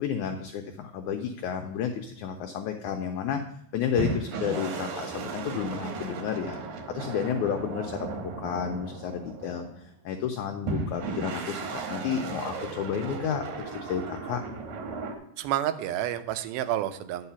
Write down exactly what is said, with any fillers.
Tapi dengan perspektif Kakak bagikan, kemudian tips-tips yang Kakak sampaikan, yang mana banyak dari tips dari Kakak sampaikan itu belum pernah aku dengar ya, atau setidaknya baru aku dengar secara terbuka, secara detail. Nah itu sangat membuka pikiran aku sih Kak, nanti mau aku cobain deh Kak, tips-tips dari Kakak. Semangat ya, yang pastinya kalau sedang